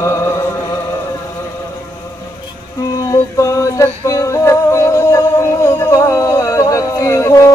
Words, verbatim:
मुबारक हो मुबारक हो।